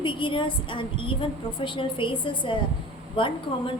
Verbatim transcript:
Beginners and even professionals faces a one common